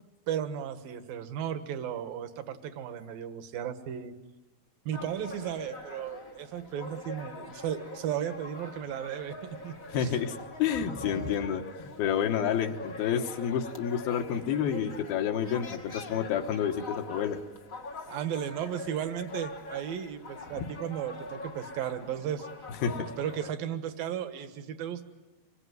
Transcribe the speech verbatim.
pero no así hacer snorkel o, o esta parte como de medio bucear así. Mi padre sí sabe, pero esa experiencia sí me, se, se la voy a pedir porque me la debe. Sí, entiendo. Pero bueno, dale. Entonces, un gusto, un gusto hablar contigo y que te vaya muy bien. Me cuentas cómo te va cuando visites a tu abuela. Ándale, no, pues igualmente ahí, y pues a ti cuando te toque pescar. Entonces, espero que saquen un pescado y si sí te gusta,